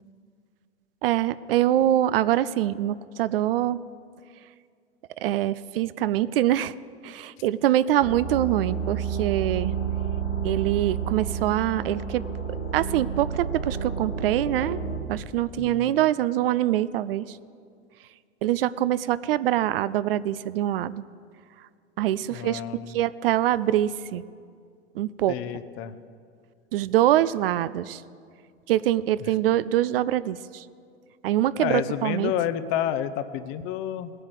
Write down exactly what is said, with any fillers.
É, eu agora sim, o meu computador, é, fisicamente, né? Ele também tá muito ruim, porque ele começou a. Ele que, assim, pouco tempo depois que eu comprei, né? Acho que não tinha nem dois anos, um ano e meio talvez. Ele já começou a quebrar a dobradiça de um lado. Aí isso fez com que a Hum, tela abrisse um pouco, eita. dos dois lados. Que ele tem, ele tem do- duas dobradiças. Aí uma Ah, quebrou resumindo, totalmente. ele tá, ele tá pedindo